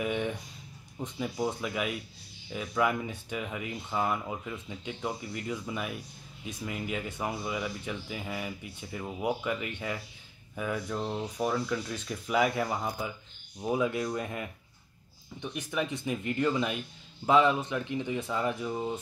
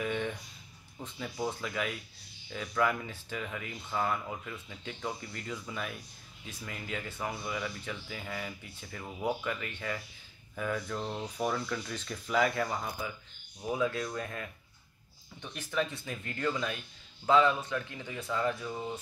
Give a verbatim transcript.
उसने पोस्ट लगाई prime minister Hareem Khan, और फिर उसने टिकटॉक की वीडियोस बनाई जिसमें इंडिया के सॉन्ग्स वगैरह भी चलते हैं। पीछे फिर वो वॉक कर रही है, जो फॉरेन कंट्रीज़ के फ़्लैग हैं वहाँ पर वो लगे हुए हैं। तो इस तरह की उसने वीडियो बनाई। बहरहाल उस लड़की ने तो ये सारा जो